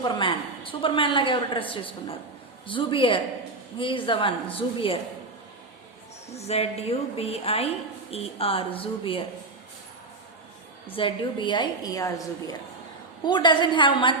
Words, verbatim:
Super man super man లాగా ఎవరు dress చేసుకున్నారు? జూబియర్, he's the one. జూబియర్, Z you బిఐఈఆర్, జూబియర్, Z you బిఐఈఆర్, జూబియర్. Who doesn't have much